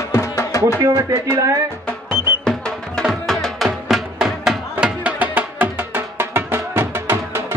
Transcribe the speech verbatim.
कुश्तियों में तेजी लाए।